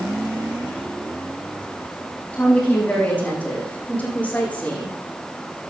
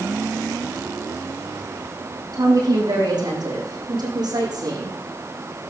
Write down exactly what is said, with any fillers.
Tom became very attentive. He took me sightseeing.